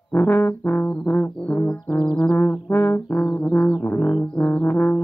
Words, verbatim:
(no speech)